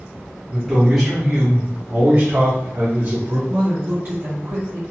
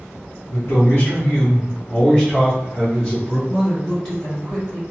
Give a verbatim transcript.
But though Mister Hume always talked of his approval... Mother looked at them quickly.